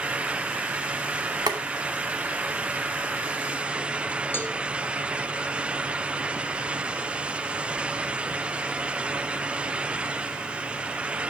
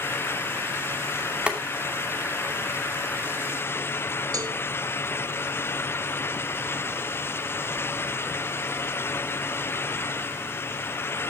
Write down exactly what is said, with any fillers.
(no speech)